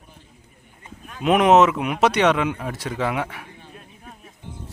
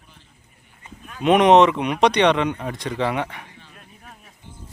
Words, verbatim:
மூணு ஓவருக்கு முப்பத்தி ஆறு ரன் அடிச்சிருக்காங்க.